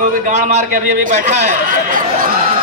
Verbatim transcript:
गाड़ मार के अभी अभी बैठा है।